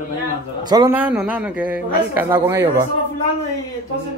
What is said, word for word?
Solo Nano, Nano, que marica andaba con ellos, va. Solo fulano y entonces